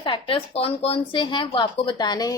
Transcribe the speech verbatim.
Factors कौन कौन से हैं वो आपको बताने हैं।